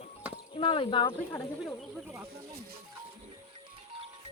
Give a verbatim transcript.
이마마 이 마음 앞에 가는 게 필요 없어.